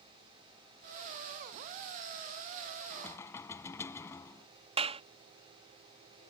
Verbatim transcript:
(no speech)